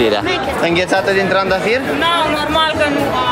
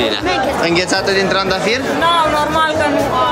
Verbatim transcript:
Înghețată din trandafir? Nu, normal că nu.